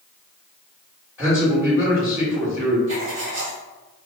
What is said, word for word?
Hence, it will be better to seek for a theory